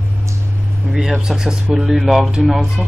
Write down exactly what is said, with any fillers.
We have successfully logged in also.